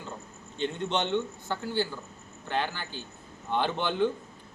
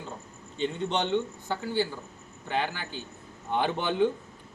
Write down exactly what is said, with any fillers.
ఎనిమిది బాళ్ళు second winner. ప్రేరణకి ఆరు బాళ్ళు